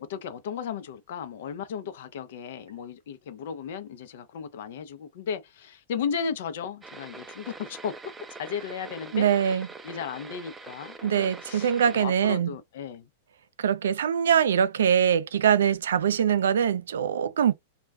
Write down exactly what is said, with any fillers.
어떻게 어떤 거 사면 좋을까? 뭐 얼마 정도 가격에 뭐 이 이렇게 물어보면 인제 제가 그런 것도 많이 해 주고 근데 이제 문제는 저죠. 제가 인제 충동을 좀 자제를 해야 되는데 네. 이게 잘 안 되니까 예. 네. 제 뭐 생각에는 앞으로도 예. 그렇게 삼 년 이렇게 기간을 잡으시는 거는 쪼끔